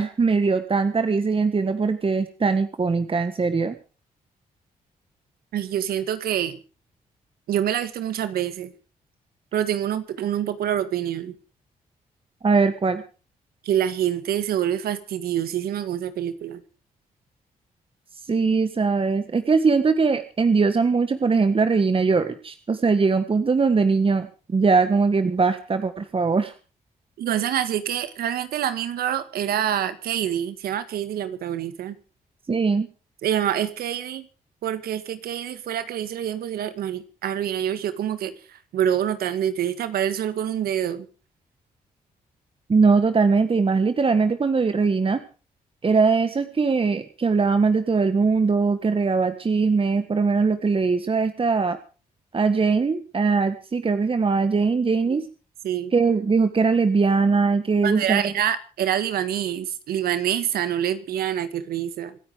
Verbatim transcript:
Me dio tanta risa y entiendo por qué es tan icónica, en serio. Ay, yo siento que yo me la he visto muchas veces, pero tengo un, op- un popular opinion, A ver cuál. que la gente se vuelve fastidiosísima con esa película. Sí, sabes. Es que siento que endiosan mucho, por ejemplo, a Regina George. O sea, llega un punto en donde niño, ya como que basta, por favor. Y comienzan a decir que realmente la Mean Girl era Katie, se llama Katie la protagonista. Sí, Se llama, es Katie, porque es que Katie fue la que le hizo la vida imposible a Mari- a Regina George. Yo como que, bro, no tan de destapar el sol con un dedo. no totalmente. Y más literalmente cuando vi Regina, era de esos que, que hablaba mal de todo el mundo, que regaba chismes, por lo menos lo que le hizo a esta, a Jane, a- sí, creo que se llamaba Jane, Janice, Sí. que dijo que era lesbiana y que Cuando era, usaba. era, era libanés, libanesa, no lesbiana, qué risa.